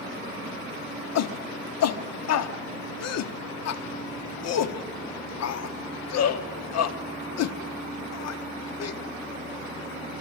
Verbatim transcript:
(no speech)